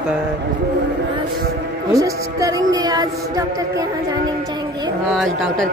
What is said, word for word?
कोशिश करेंगे आज डॉक्टर के यहाँ जाने जाएंगे। हाँ, डॉक्टर